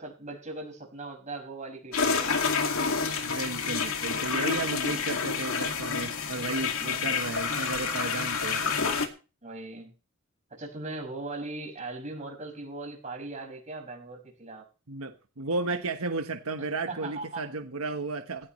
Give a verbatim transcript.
ख- बच्चों का जो सपना होता है वो वाली क्रिकेट खेलनी है। बिल्कुल बिल्कुल, तो यही अब देख सकते थे बचपन में, और वही वो कर रहा है इतने सारे पायदान पे। वही। अच्छा, तुम्हें वो वाली एल्बी मॉर्कल की वो वाली पारी याद है क्या, बैंगलोर के खिलाफ? मैं- वो मैं कैसे भूल सकता हूँ, विराट कोहली के साथ जब बुरा हुआ था।